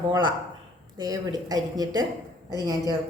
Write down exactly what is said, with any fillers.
സബോള ദേവിടി അരിഞ്ഞിട്ട് അത് ഞാൻ ചേർക്കും.